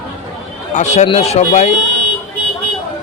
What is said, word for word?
আসেন সবাই।